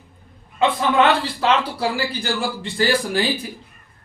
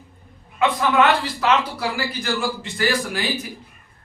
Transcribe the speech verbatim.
अब साम्राज्य विस्तार तो करने की जरूरत विशेष नहीं थी।